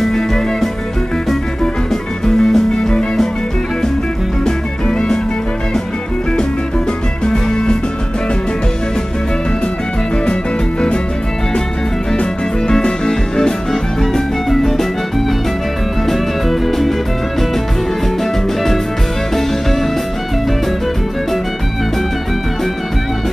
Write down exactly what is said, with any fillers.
(no speech)